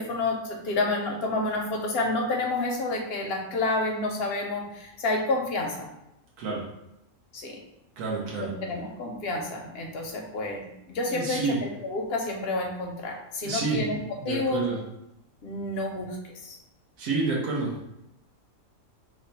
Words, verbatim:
teléfono, tírame, tómame una foto. O sea, no tenemos eso de que las claves no sabemos. O sea, hay confianza. Claro. Sí. Claro, claro. Tenemos confianza. Entonces, pues, yo siempre he dicho que el que busca siempre va a encontrar. Si no sí, tienes motivo, no busques. Sí, de acuerdo.